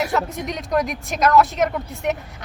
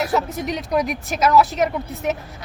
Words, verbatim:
সবকিছু ডিলিট করে দিচ্ছে কারণ অস্বীকার করতেছে।